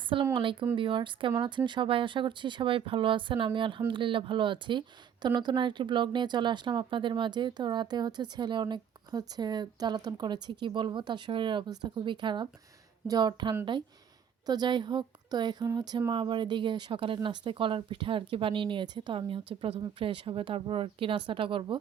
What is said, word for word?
আসসালামু আলাইকুম ভিউয়ার্স, কেমন আছেন সবাই? আশা করছি সবাই ভালো আছেন। আমি আলহামদুলিল্লাহ ভালো আছি। তো নতুন আরেকটি ব্লগ নিয়ে চলে আসলাম আপনাদের মাঝে। তো রাতে হচ্ছে ছেলে অনেক হচ্ছে জ্বালাতন করেছি, কি বলবো, তার শরীরের অবস্থা খুবই খারাপ, জ্বর ঠান্ডায়। তো যাই হোক, তো এখন হচ্ছে মা আবার এদিকে সকালের নাস্তায় কলার পিঠা আর কি বানিয়ে নিয়েছে। তো আমি হচ্ছে প্রথমে ফ্রেশ হবে, তারপর আর কি নাস্তাটা করব।